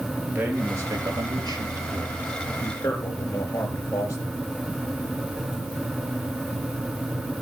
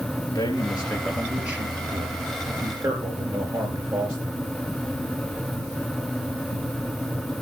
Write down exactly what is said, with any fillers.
Okay, you must stick up under your sheet. Be careful, no harm to falls.